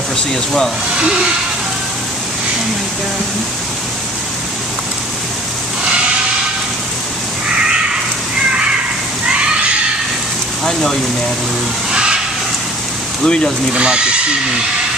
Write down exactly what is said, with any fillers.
democracy as well. Oh my god. I know you're mad, Louie. Louie doesn't even like to see me.